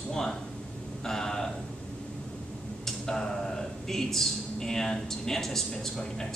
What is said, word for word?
one uh, uh, beats and an antispin is going X